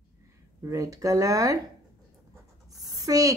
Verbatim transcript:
Red color six.